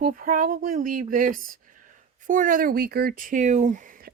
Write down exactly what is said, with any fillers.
we'll probably leave this for another week or two